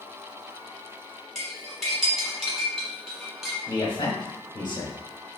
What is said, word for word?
V F N, he said.